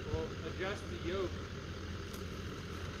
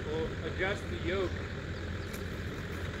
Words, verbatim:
We'll adjust the yoke